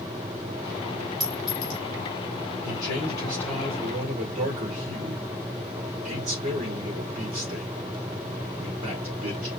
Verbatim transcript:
He changed his tie for one of a darker hue, ate sparingly of a beefsteak, and went back to Bidget.